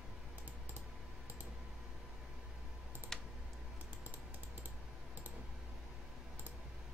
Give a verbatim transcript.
(no speech)